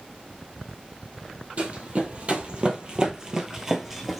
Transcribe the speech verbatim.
(no speech)